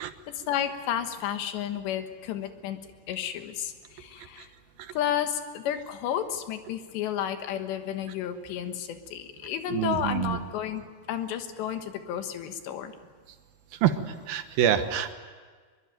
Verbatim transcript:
It's like fast fashion with commitment issues. Plus, their clothes make me feel like I live in a European city, even though I'm not Mhm. going, I'm just going to the grocery store. Yeah,